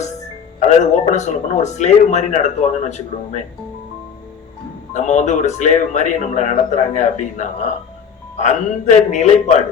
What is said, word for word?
அதாவது ஓப்பனா சொல்ல போனா ஒரு ஸ்லேவ் மாதிரி நடத்துவாங்கன்னு வச்சுக்கிடுவோமே. நம்ம வந்து ஒரு ஸ்லேவ் மாதிரி நம்மளை நடத்துறாங்க அப்படின்னா அந்த நிலைப்பாடு